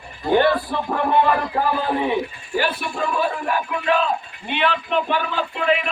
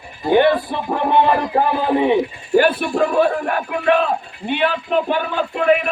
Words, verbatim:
యేసు ప్రభువారు కావాలి. యేసు ప్రభువారు లేకుండా నీ ఆత్మ పరమాత్ముడైన